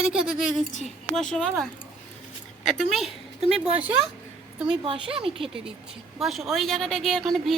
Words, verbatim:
খেতে দিয়ে দিচ্ছি, বসো বাবা। তুমি তুমি বসো, তুমি বসো, আমি খেতে দিচ্ছি, বসো। ওই জায়গাটা গিয়ে ওখানে